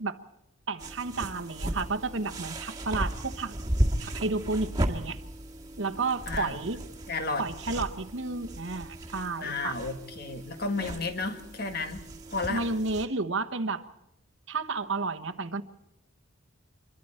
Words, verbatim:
แบบแปะข้างจานอะไรเงี้ยค่ะก็จะเป็นแบบเหมือนผักสลัดพวกผักผักไฮโดรโปนิกอะไรเงี้ยแล้วก็ฝอยฝอยแครอทนิดนึงอ่าใช่ค่ะโอเคแล้วก็มายองเนสเนาะแค่นั้นพอละมายองเนสหรือว่าเป็นแบบถ้าจะเอาอร่อยนะปันก็